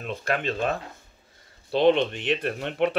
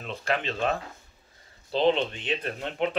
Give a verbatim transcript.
los cambios, ¿va? Todos los billetes, no importa